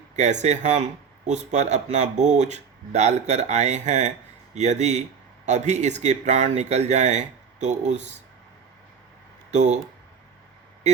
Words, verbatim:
कैसे हम उस पर अपना बोझ डालकर आए हैं। यदि अभी इसके प्राण निकल जाएं तो उस तो